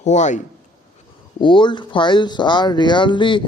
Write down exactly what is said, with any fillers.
Why? Old files are rarely